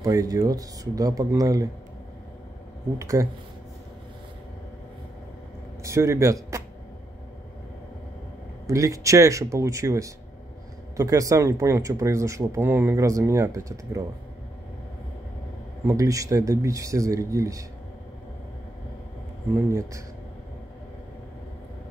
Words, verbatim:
Пойдет. Сюда погнали. Утка. Все, ребят. Легчайше получилось. Только я сам не понял, что произошло. По-моему, игра за меня опять отыграла. Могли, считай, добить. Все зарядились. Но нет.